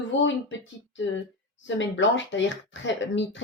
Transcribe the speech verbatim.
nouveau une petite euh, semaine blanche, c'est-à-dire très, mis très